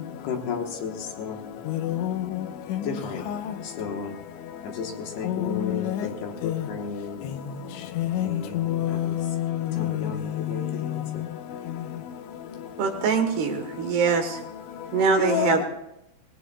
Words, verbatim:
Clubhouse is uh, different. So uh, I just was thanking you and thank y'all for praying. And I was telling y'all everything. So. Well, thank you. Yes. Now they have